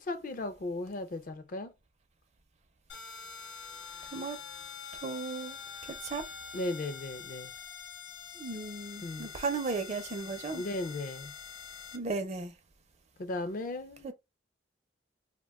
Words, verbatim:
찹이라고 해야 되지 않을까요? 토마토 케찹? 네네네네. 음, 음. 파는 거 얘기하시는 거죠? 네네. 네네. 그 다음에